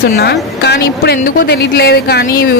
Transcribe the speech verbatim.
కానీ ఇప్పుడు ఎందుకో తెలియట్లేదు కానీ